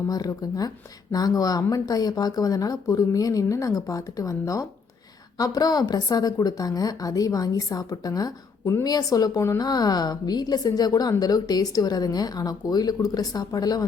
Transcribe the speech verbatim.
மாதிரி இருக்குங்க. நாங்கள் அம்மன் தாயை பார்க்க வந்தனால பொறுமையாக நின்று நாங்கள் பார்த்துட்டு வந்தோம். அப்புறம் பிரசாதம் கொடுத்தாங்க, அதையும் வாங்கி சாப்பிட்டோங்க. உண்மையாக சொல்ல போனோன்னா வீட்டில் செஞ்சால் கூட அந்தளவுக்கு டேஸ்ட்டு வராதுங்க. ஆனால் கோயிலில் கொடுக்குற சாப்பாடெல்லாம்